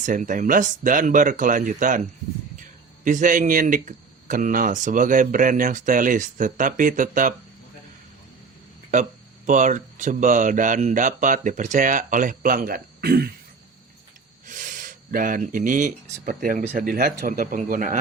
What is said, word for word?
timeless dan berkelanjutan. Bisa ingin dikenal sebagai brand yang stylish tetapi tetap approachable dan dapat dipercaya oleh pelanggan. Dan ini seperti yang bisa dilihat contoh penggunaan.